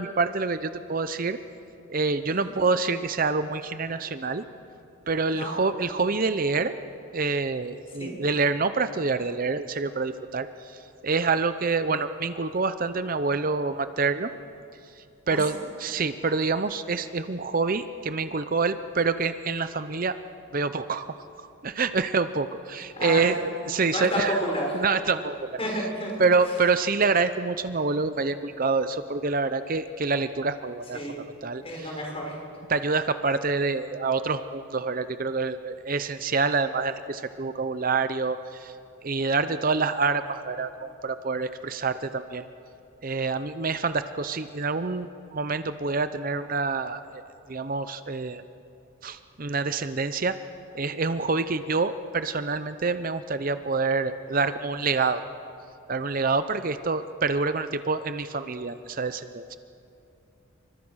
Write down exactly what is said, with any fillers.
mi parte lo que yo te puedo decir, eh, yo no puedo decir que sea algo muy generacional, pero el, ho el hobby de leer, eh, sí. de leer no para estudiar, de leer en serio para disfrutar, es algo que, bueno, me inculcó bastante mi abuelo materno, pero sí, pero digamos, es, es un hobby que me inculcó él, pero que en la familia veo poco. veo poco. Eh, sí, no, soy, no, es tan popular. Pero, pero sí le agradezco mucho a mi abuelo que me haya inculcado eso, porque la verdad que, que la lectura es muy buena, sí, es fundamental. Es lo mejor. Te ayuda a escaparte de, a otros mundos, ¿verdad? Que creo que es esencial, además de enriquecer tu vocabulario y darte todas las armas, ¿verdad? Para poder expresarte también. Eh, a mí me es fantástico. Si en algún momento pudiera tener una, digamos, eh, una descendencia, es, es un hobby que yo personalmente me gustaría poder dar como un legado, dar un legado para que esto perdure con el tiempo en mi familia, en esa descendencia.